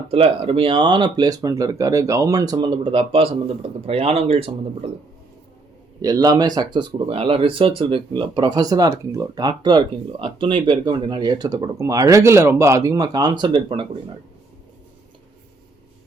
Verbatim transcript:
அருமையான பிளேஸ்மெண்ட்டில் இருக்கார். கவர்மெண்ட் சம்மந்தப்பட்டது, அப்பா சம்மந்தப்பட்டது, பிரயாணங்கள் சம்மந்தப்பட்டது எல்லாமே சக்ஸஸ் கொடுக்கும். எல்லாம் ரிசர்ச்சில் இருக்கீங்களோ, ப்ரொஃபஸராக இருக்கீங்களோ, டாக்டராக இருக்கீங்களோ, அத்துணை பேருக்கு வேண்டிய நாள் ஏற்றத்தை கொடுக்கும். அழகில் ரொம்ப அதிகமாக கான்சன்ட்ரேட் பண்ணக்கூடிய நாள்.